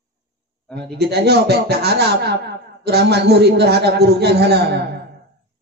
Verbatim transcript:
Nah, di kitanya sampai ke Arab keramat murid terhadap gurunya hana.